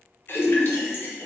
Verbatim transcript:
(no speech)